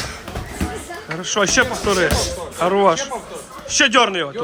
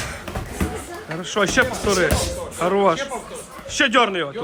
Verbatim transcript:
Хорошо, ще повтори. Хорош. Ще дьорни його.